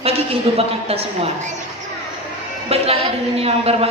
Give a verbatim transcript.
Pagi kehidupan kita semua. Baiklah hadirin yang berbahagia.